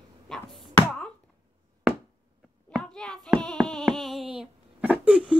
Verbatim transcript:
Now stop. Now just hey.